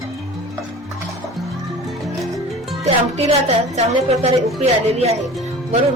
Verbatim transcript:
त्या आमटीला आता चांगल्या प्रकारे उकळी आलेली आहे. वरून